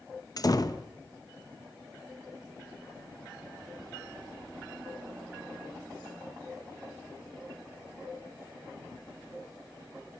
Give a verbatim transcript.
(no speech)